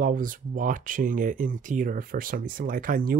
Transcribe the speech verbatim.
I was watching it in theater for some reason. Like I knew